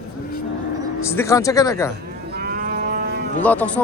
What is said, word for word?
Sizning qancha kan aka? Bular to'qson